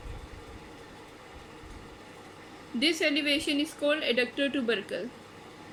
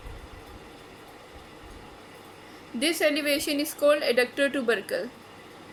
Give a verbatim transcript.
This elevation is called adductor tubercle.